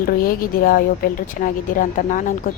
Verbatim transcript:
ಎಲ್ಲರೂ ಹೇಗಿದ್ದೀರಾ? ಅಯ್ಯೋ ಎಲ್ಲರೂ ಚೆನ್ನಾಗಿದ್ದೀರಾ ಅಂತ ನಾನು ಅನ್ಕೋತೀನಿ.